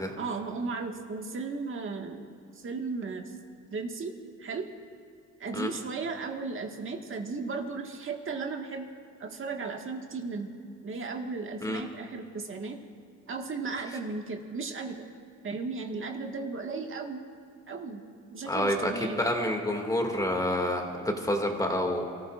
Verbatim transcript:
اه هو معروف، هو فيلم فيلم فرنسي حلو، قديم مم. شوية أول الألفينات، فدي برضو الحتة اللي أنا بحب أتفرج على أفلام كتير منها، اللي هي أول الألفينات مم. آخر التسعينات، أو فيلم أقدم من كده مش أجدد. فاهمني؟ يعني الأجدد ده بيبقى قليل أوي أوي بشكل اه، مش يبقى اكيد طبيعي. بقى من جمهور جود فازر بقى